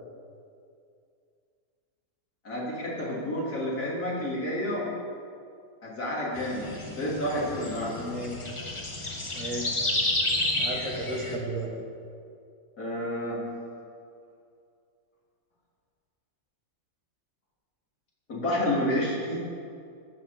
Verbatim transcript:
انا هديك حته في الجون، خلي في علمك اللي جايه هتزعلك جامد، ده لسه واحد صفر زي ما احنا. ماشي ماشي، عارفك هتسخن دلوقتي. آه، البحر اللي ما بيعيش فيه.